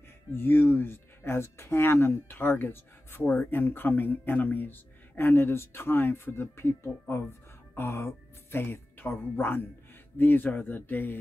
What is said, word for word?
used as cannon targets for incoming enemies. And it is time for the people of uh, faith to run. These are the days